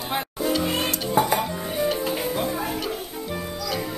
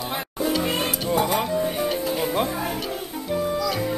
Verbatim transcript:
Oho. Oho.